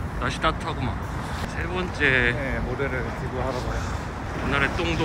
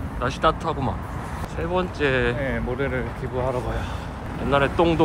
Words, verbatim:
날씨 따뜻하구만. 세 번째 네, 모델을 기부하러 가요. 옛날에 똥도